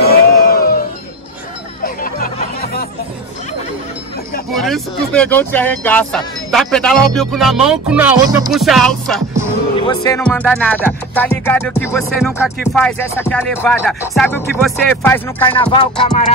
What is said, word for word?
Por isso que os negão te arregaça. Dá pedala o bico na mão, com na outra puxa a alça. E você não manda nada, tá ligado que você nunca que faz, essa que é a levada. Sabe o que você faz no carnaval, camarada?